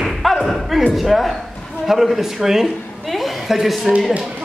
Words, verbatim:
Adam, bring a chair. Have a look at the screen. Take a seat.